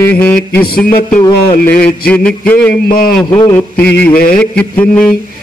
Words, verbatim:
हैं किस्मत वाले जिनके माँ होती है कितनी